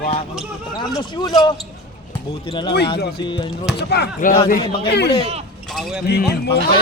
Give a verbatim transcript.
Ramos Yulo. Buti na lang nandun si Enroll. Grabe. Bangkay muli. Power.